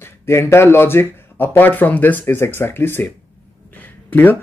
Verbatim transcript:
The entire logic apart from this is exactly same. Clear?